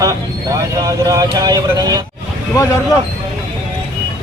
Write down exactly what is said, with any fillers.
రాజాదిరాజాయ ప్రదయ